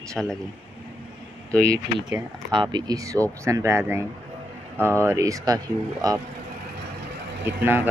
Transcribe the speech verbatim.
अच्छा लगे तो ये ठीक है, आप इस ऑप्शन पे आ जाएं और इसका ह्यू आप इतना